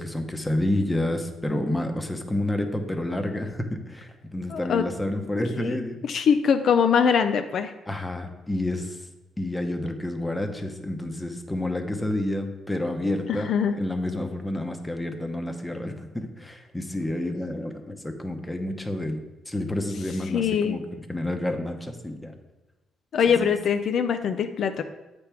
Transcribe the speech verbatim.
que son quesadillas, pero más, o sea, es como una arepa pero larga. Entonces también las O- abren por el medio. sí, co- como más grande, pues. Ajá, y es, y hay otra que es guaraches, entonces es como la quesadilla, pero abierta, en la misma forma, nada más que abierta, no la cierran. Y sí, hay una, o sea, como que hay mucho de, sí, por eso se llaman así como que en Sí. general garnachas y ya. Sí, Oye, sí, pero ustedes tienen bastantes platos.